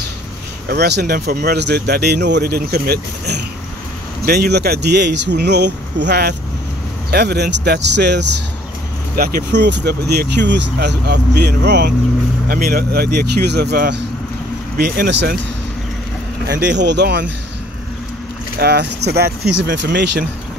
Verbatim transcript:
arresting them for murders that, that they know they didn't commit. Then you look at D As who know, who have evidence that says, that can prove the, the accused as, of being wrong, I mean uh, the accused of uh, being innocent, and they hold on uh, to that piece of information